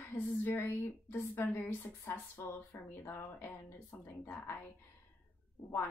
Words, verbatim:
This is very, this has been very successful for me though, and it's something that I want